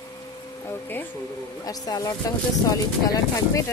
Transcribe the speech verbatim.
ওকে আর সালোয়ারটা হচ্ছে solid colour থাকবে।